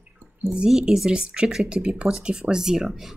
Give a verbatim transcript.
Z is restricted to be positive or zero.